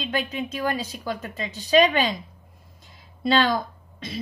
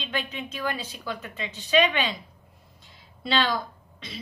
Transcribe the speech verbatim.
by twenty-one is equal to thirty-seven. Now,